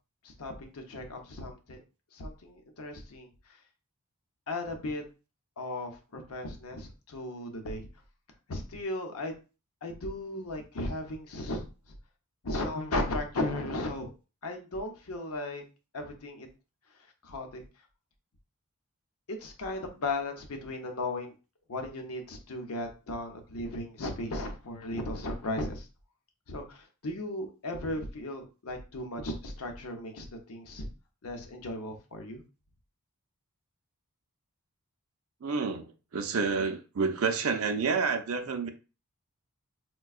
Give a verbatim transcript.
stopping to check out something something interesting add a bit of purposeness to the day. Still, I I do like having s- some structure, so I don't feel like everything is chaotic. It's kind of balance between the knowing what you need to get done and leaving space for little surprises. So, do you ever feel like too much structure makes the things less enjoyable for you? Mm, that's a good question. And yeah, I've definitely